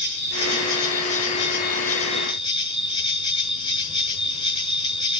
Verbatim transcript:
(no speech)